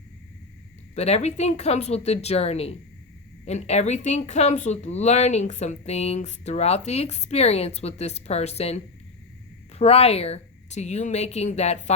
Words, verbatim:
But everything comes with the journey. And everything comes with learning some things throughout the experience with this person prior to you making that